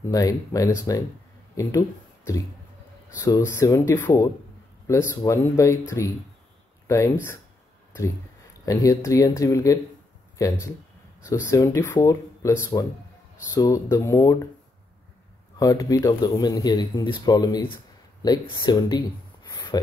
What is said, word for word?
nine minus nine into three. So seventy-four plus one by three times three, and here three and three will get cancelled. So seventy-four plus one. So the mode heartbeat of the woman here in this problem is like seventy-five.